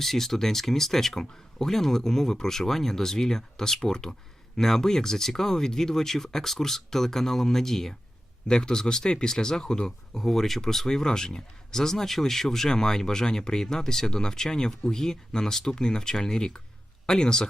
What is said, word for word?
і студентським містечком, оглянули умови проживання, дозвілля та спорту. Неабияк зацікавив відвідувачів екскурс телеканалом «Надія». Дехто з гостей після заходу, говорячи про свої враження, зазначили, що вже мають бажання приєднатися до навчання в УГІ на наступний навчальний рік. Аліна Сахарова.